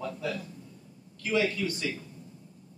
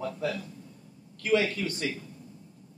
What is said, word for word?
Q A Q C.